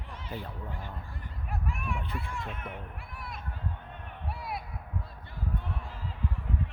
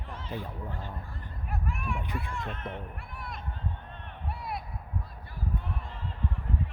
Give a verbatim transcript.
梗係有啦，唔係出場踢到。